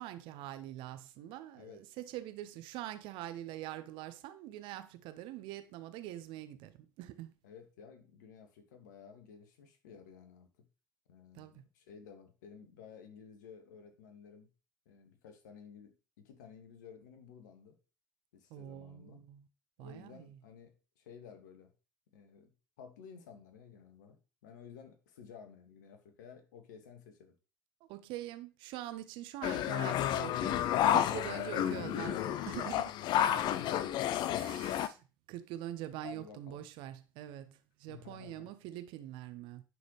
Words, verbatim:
anki haliyle aslında Evet. seçebilirsin. Şu anki haliyle yargılarsam Güney Afrika derim, Vietnam'a da gezmeye giderim. Evet ya, Güney Afrika bayağı gelişmiş bir yer yani artık. Ee, Tabii. Şey de var. Benim bayağı İngilizce öğretmenlerim, e, birkaç tane İngiliz, iki tane İngilizce öğretmenim buradandı lise zamanında. Oo, O bayağı yüzden iyi. hani şeyler böyle, e, tatlı insanlar ya genel olarak. Ben o yüzden sıcağım yani Güney Afrika'ya. Okey, sen seçelim. Okeyim. Şu an için şu an itibariyle okeyim. kırk yıl önce okey olmazdım. kırk yıl önce ben yoktum, Hadi boş bakalım. ver. Evet. Japonya mı, Filipinler mi?